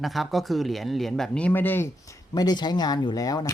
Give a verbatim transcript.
นะครับก็คือเหรียญเหรียญแบบนี้ไม่ได้ไม่ได้ใช้งานอยู่แล้วนะ